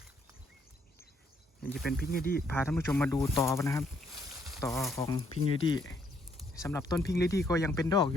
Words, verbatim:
นี่จะเป็นพิงเลดี้พาท่านผู้ชมมาดูต่อนะครับต่อของพิงเลดี้สำหรับต้นพิงเลดี้ก็ยังเป็นดอก